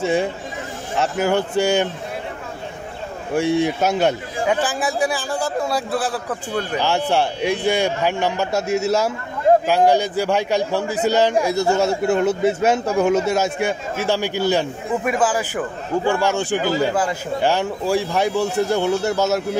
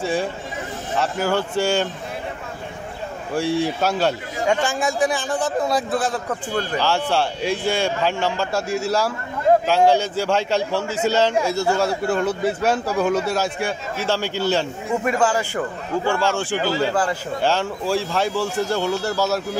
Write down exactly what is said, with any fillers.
আপনার হচ্ছে ওই টাঙ্গাইল টাঙ্গাইল থেকে আনা যাবে, অনেক যোগাযোগ করছি বলবে। আচ্ছা, এই যে ভাইয়ের নাম্বারটা দিয়ে দিলাম, টাঙ্গাইলে যে ভাই কাল ফোন দিয়েছিলেন, এই যে যোগাযোগ করে হলুদ বেচবেন। তবে হলুদের আজকে কি দামে কিনলেন? উপর বারোশো উপর বারোশো কিনলেন। এখন ওই ভাই বলছে যে হলুদের বাজার কমে